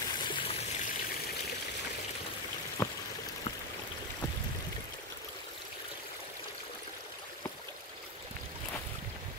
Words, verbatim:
(no speech)